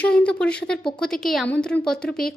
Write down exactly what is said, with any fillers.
হিন্দু পরিষদের পক্ষ থেকে আমন্ত্রণপত্র পেয়ে